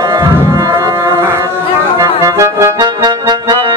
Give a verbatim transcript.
(no speech)